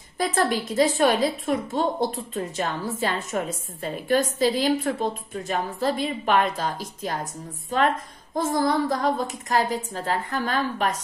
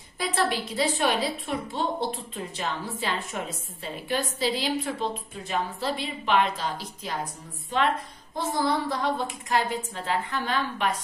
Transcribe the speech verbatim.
Ve tabii ki de şöyle turbu oturtturacağımız, yani şöyle sizlere göstereyim. Turbu oturtturacağımızda bir bardağa ihtiyacımız var. O zaman daha vakit kaybetmeden hemen başlayalım.